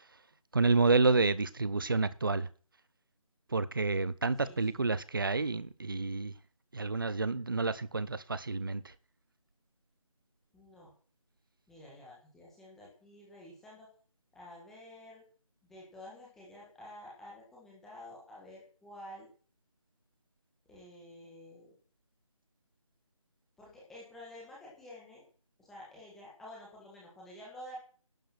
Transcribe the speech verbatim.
con el modelo de distribución actual, porque tantas películas que hay y, y algunas yo n- no las encuentras fácilmente. No. Mira, ya va, estoy haciendo aquí, revisando, a ver, de todas las que ella ha, ha recomendado, a ver cuál, eh, porque el problema que tiene, o sea, ella, ah, bueno, por lo menos cuando ella habló de